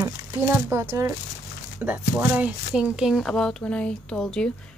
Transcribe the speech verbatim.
Peanut butter, that's what I'm thinking about when I told you